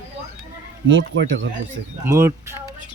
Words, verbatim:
মোট কয় টাকা পড়ছে? মোট